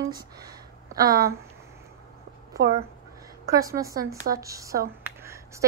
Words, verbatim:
things um, for Christmas and such. So